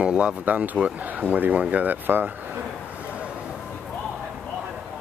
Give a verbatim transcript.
More love done to it, and whether you want to go that far.